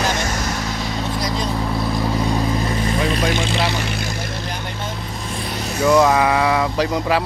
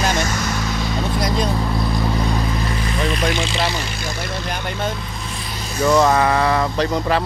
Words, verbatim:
namin. Kamusta nyo? Okay, mabay mo ang drama. Okay, mabay mo. Yo, ah, bay mo ang drama.